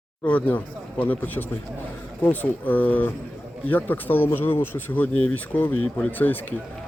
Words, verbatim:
Доброго дня, пане почесний консул. Як так стало можливо, що сьогодні військові і поліцейські